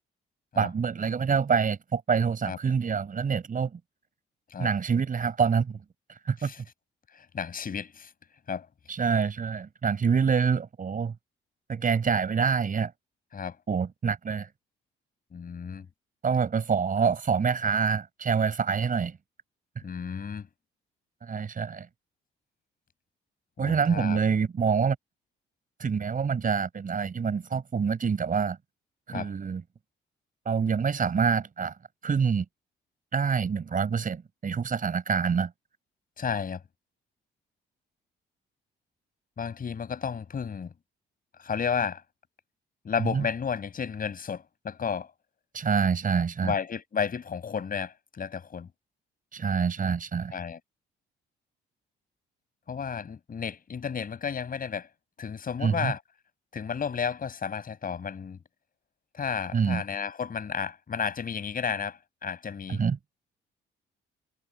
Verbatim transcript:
บัตรเบิดอะไรก็ไม่ได้เอาไป พกไปโทรศัพทคร์ับ เครื่องเดียว แล้วเน็ตล่ม หนังชีวิตเลยครับตอนนั้น หนังชีวิต ครับ ใช่ ๆ หนังชีวิตเลย คือ โอ้โฮ สแกนจ่ายไม่ได้ อย่างเงี้ย ครับ โอ้โฮ หนักเลย อืม ต้องแบบไปขอ ขอแม่ค้าอะแชร์วายฟายให้หน่อย อืม ใช่ ๆ เพโรอา้ะฉโฮ ถะนั้นผ้า มเลยมองว่า มัน ถึงแม้ว่ามันจะเป็นอะไรที่มันครอบคลุมก็จริง แต่ว่าคคืรับ อเรายังไม่สามารถ อ่า พึ่งได้ หนึ่งร้อยเปอร์เซ็นต์ ในทุกสถานการณ์นะ ใช่ครับ บางทีมันก็ต้องพึ่ง เขาเรียกว่า รอะืบบ อฮึ manual อย่างเช่น เงินสด แล้วก็ ใช่ ๆ ๆ ไหวพริบ ไหวพริบของคนด้วยครับ แล้วแต่คน ใช่ ๆ ๆ ใช่ครับ เพราะว่า น เน็ต อินเทอร์เน็ตมันก็ยังไม่ได้แบบ ถึงสมมอืติวอฮ่า ึ ถึงมันล่มแล้วก็สามารถใช้ต่อ มัน ถ้า ถ้าอืม ในอนาคตมันอาจ มันอาจจะมีอย่างงี้ก็ได้นะครับ อาจจะมี อือฮึ